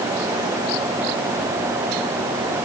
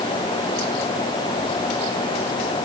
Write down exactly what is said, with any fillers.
(no speech)